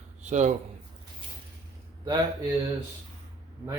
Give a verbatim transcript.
So that is